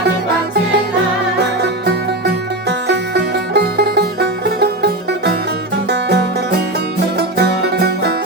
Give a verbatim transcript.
(no speech)